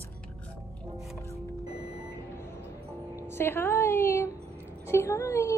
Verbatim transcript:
Say hi. Say hi.